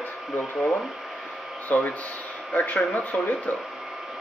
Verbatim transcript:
built oven, so it's actually not so little.